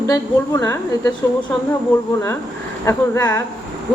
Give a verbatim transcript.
good night বলবো না, এটা শুভ সন্ধ্যা বলবো না, এখন রাত